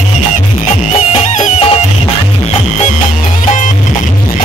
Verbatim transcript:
(no speech)